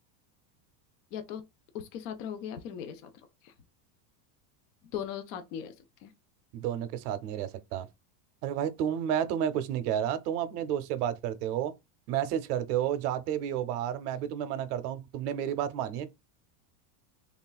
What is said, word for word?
या तो उसके साथ रहोगे या फिर मेरे साथ रहोगे। दोनों साथ नहीं रह सकते। दोनों के साथ नहीं रह सकता। अरे भाई तुम, मैं तुम्हें कुछ नहीं कह रहा, तुम अपने दोस्त से बात करते हो, मैसेज करते हो, जाते भी हो बाहर, मैं भी तुम्हें मना करता हूँ, तुमने मेरी बात मानी है?